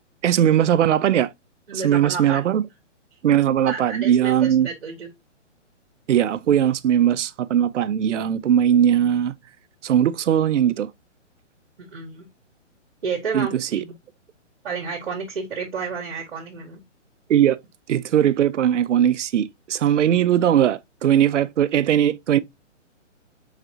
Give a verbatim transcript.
Eh seribu sembilan ratus delapan puluh delapan ya? seribu sembilan ratus sembilan puluh delapan? seribu sembilan ratus delapan puluh delapan. Nah, yang iya, aku yang seribu sembilan ratus delapan puluh delapan yang pemainnya Song Duk-sol yang gitu. Mm-mm. Ya itu emang itu sih paling ikonik sih, Reply paling ikonik memang. Iya, itu Reply paling ikonik sih. Sama ini lu tau nggak? dua puluh lima eh dua puluh